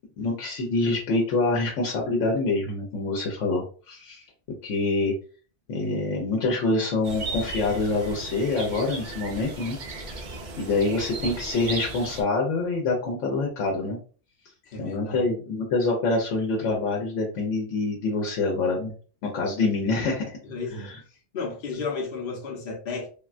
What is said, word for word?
no que se diz respeito à responsabilidade mesmo, né, como você falou. Porque, eh, muitas coisas são confiadas a você agora, nesse momento, né, e daí você tem que ser responsável e dar conta do recado, né. É Então verdade. muitas muitas operações do trabalho dependem de de você agora, né, no caso de mim, né. Pois é. Não, porque geralmente quando você quando você é técnico